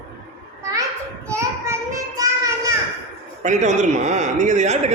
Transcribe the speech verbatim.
பண்ணிட்டா வந்துருமா? நீங்க அதை யார்கிட்ட